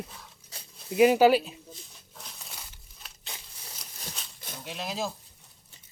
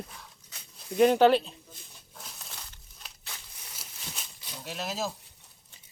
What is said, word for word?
Bigyan yung tali. Ang kailangan nyo.